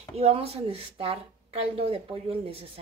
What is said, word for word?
Y vamos a necesitar caldo de pollo el necesario.